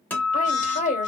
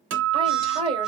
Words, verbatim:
I am tired.